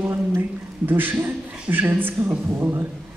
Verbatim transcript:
душе женского пола.